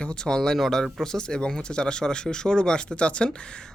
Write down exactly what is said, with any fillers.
হচ্ছে অনলাইন অর্ডারের প্রসেস এবং হচ্ছে যারা সরাসরি শোরুমে আসতে চাচ্ছেন